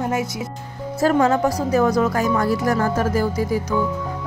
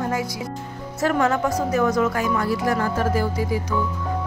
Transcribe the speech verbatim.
म्हणायची जर मनापासून देवाजवळ काही मागितलं ना तर देव ते देतो.